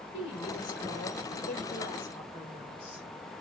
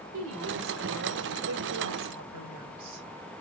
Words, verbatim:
He lives there and interacts afterwards.